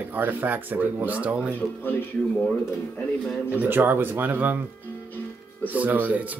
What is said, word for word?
like artifacts that people have stolen, and the jar was one of them. So it's